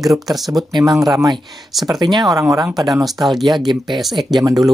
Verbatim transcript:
Grup tersebut memang ramai. Sepertinya orang-orang pada nostalgia game P S X zaman dulu.